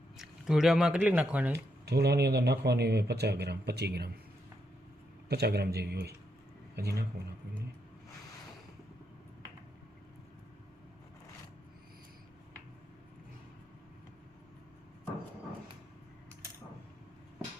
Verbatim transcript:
ધૂળામાં કેટલી નાખવાની? ધૂળાની અંદર નાખવાની હોય પચાસ ગ્રામ, પચીસ ગ્રામ, પચાસ ગ્રામ જેવી હોય. હજી નાખવું નાખવું